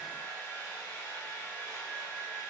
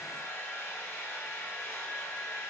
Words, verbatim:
(no speech)